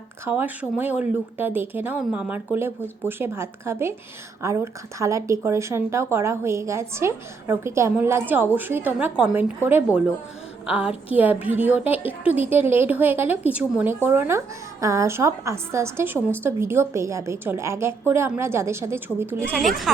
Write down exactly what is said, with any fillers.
খাওয়ার সময় ওর লুকটা দেখে না, ওর মামার কোলে বসে ভাত খাবে আর ওর থালার ডেকোরেশনটাও করা হয়ে গেছে। আর ওকে কেমন লাগছে অবশ্যই তোমরা কমেন্ট করে বলো। আর কি ভিডিওটা একটু দিতে লেট হয়ে গেল কিছু মনে করো না, সব আস্তে আস্তে সমস্ত ভিডিও পেয়ে যাবে। চলো এক এক করে আমরা যাদের সাথে ছবি তুলি